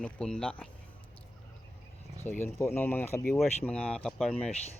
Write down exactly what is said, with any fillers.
nupunla. So yun po no mga ka-viewers, mga ka-farmers.